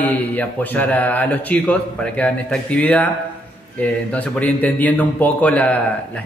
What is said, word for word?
y, y apoyar a, a los chicos para que hagan esta actividad. Eh, entonces por ahí entendiendo un poco la, las